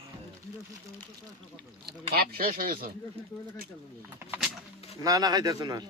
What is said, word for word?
ভাব শেষ হয়ে গেছে না না খাইতেছ না